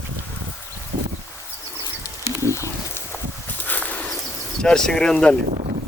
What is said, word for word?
चारशे ग्रॅम झाले.